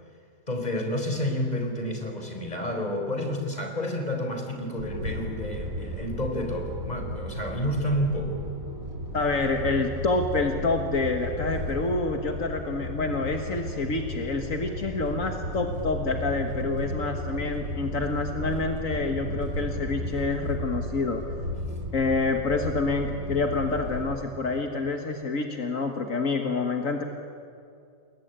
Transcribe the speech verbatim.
Entonces, no sé si ahí en Perú tenéis algo similar o cuál es vuestro, o sea, cuál es el plato más típico del Perú, de- el, el top de top. Ma- O sea, ilústrame un poco. A ver, el top, el top de, de acá de Perú, yo te recomiendo, bueno, es el ceviche. El ceviche es lo más top, top de acá del Perú. Es más, también internacionalmente yo creo que el ceviche es reconocido. Eh, por eso también quería preguntarte, ¿no? Si por ahí tal vez es ceviche, ¿no? Porque a mí, como me encanta